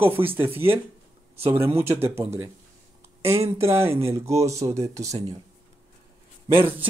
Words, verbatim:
fuiste fiel, sobre mucho te pondré. Entra en el gozo de tu Señor. Versículo